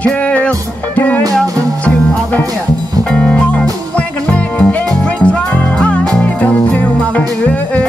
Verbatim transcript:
Jail, jail, to my bed. Oh, we can make every try. To my bed.